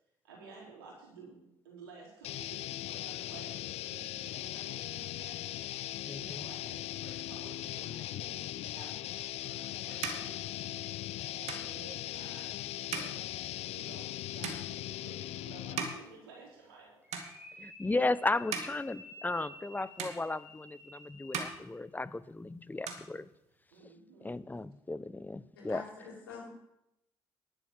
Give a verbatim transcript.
I mean, I had a lot to do in the last couple of years. Yes, I was trying to um, fill out for it while I was doing this, but I'm gonna do it afterwards. I'll go to the link tree afterwards and um, fill it in. Yes.